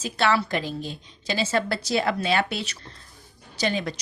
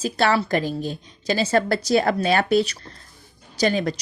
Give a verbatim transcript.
से काम करेंगे। चलें सब बच्चे अब नया पेज, चलें बच्चों